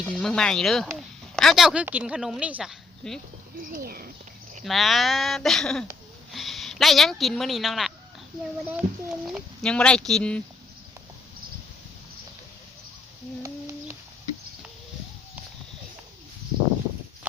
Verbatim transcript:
กินมือใหม่เด้อเอาเจ้าคือกินขนมนี่สะมาได้ยังกินมื้อนี้น้องละยังไม่ได้กินยังไม่ได้กิน